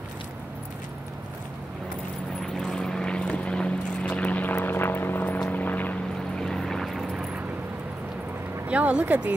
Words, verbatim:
Y'all, look at these.